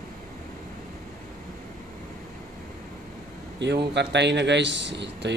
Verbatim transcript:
Yung kartay na guys, ito